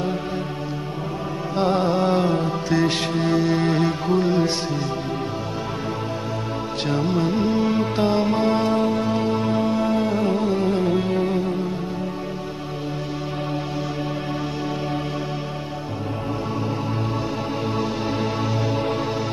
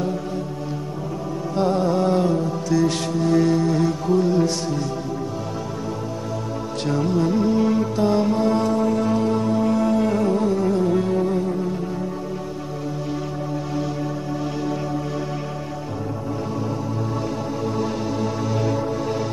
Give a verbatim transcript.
आतिशे गुल से चमन तमाम